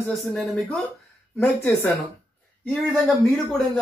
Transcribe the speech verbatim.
నేను మీకు మేక్ చేశాను. ఈ విధంగా మీరు కూడా